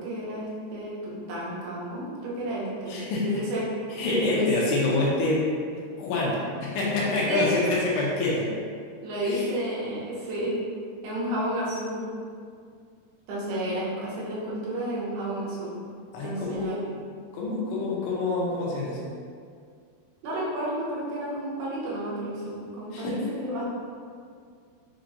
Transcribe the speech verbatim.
de Tutankamón, creo que era este, ese, Este, así es, como este Juan, como si sí, fuese cualquiera. lo hice, sí, es un jabón azul. Entonces era hacer la escultura de un jabón azul. Ay, Entonces, ¿cómo, cómo, cómo, cómo, cómo hacían eso? no recuerdo, creo que era con un palito nomás que lo hicimos, con un palito y demás.